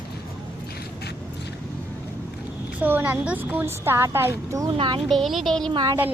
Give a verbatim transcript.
So ನಂದು school start ಆಯಿತು. ನಾನು ಡೈಲಿ ಡೈಲಿ ಮಾಡಲ್ಲ,